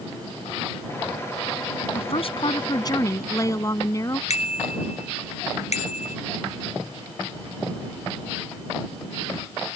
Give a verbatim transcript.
The first part of her journey lay along a narrow